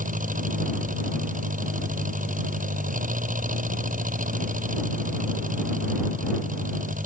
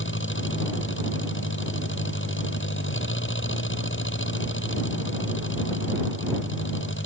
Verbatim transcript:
(no speech)